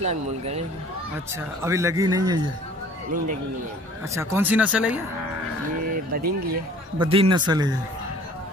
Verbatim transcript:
अच्छा, अभी लगी नहीं है ये? नहीं लगी नहीं है। अच्छा, कौन सी नस्ल है ये? ये बदीन की है। बदीन नस्ल है ये।